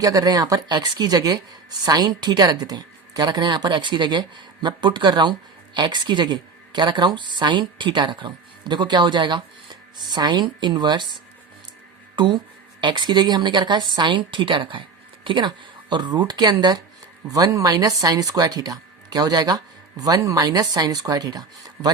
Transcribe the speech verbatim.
क्या कर रहे हैं यहाँ पर x की जगह साइन थीटा रख देते हैं। क्या रख रहे हैं यहाँ पर x की जगह, मैं पुट कर रहा हूं x की जगह क्या रख रहा हूं, साइन थीटा रख रहा हूं। देखो क्या हो जाएगा, साइन इनवर्स टू x की जगह हमने क्या रखा है, साइन थीटा रखा है, ठीक है ना। और रूट के अंदर one minus sine square theta, क्या हो जाएगा, one minus sine square theta.